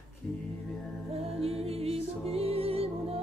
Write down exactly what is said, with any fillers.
길에 서